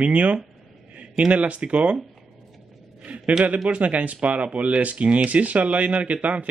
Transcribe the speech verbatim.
αλουμίνιο, είναι ελαστικό. Βέβαια δεν μπορείς να κάνεις πάρα πολλές κινήσεις, αλλά είναι αρκετά ανθεκτικό.